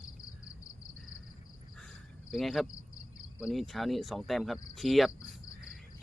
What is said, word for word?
เป็นไงครับวันนี้เช้านี้สองแต้มครับเฉียบ